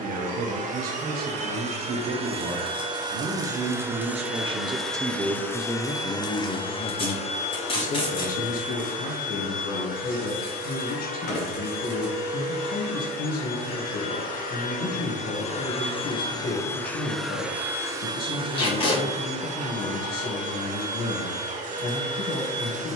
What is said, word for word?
This basically is true working part. I'm just using the instructions at the keyboard because they have one reason for having instead of so this will copying from paper into each tab and include the code is easily capturable and the original code already includes the code for training code. At the same time, it's helping everyone to select and use well. And I put up